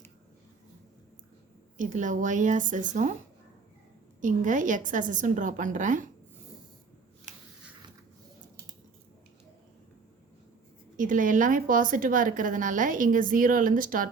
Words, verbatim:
இதில் ஒய் ஆக்சிஸும் இங்கே X ஆக்சிஸும் draw பண்ணுறேன். இதில் எல்லாமே பாசிட்டிவாக இருக்கிறதுனால இங்கே ஜீரோலேருந்து ஸ்டார்ட்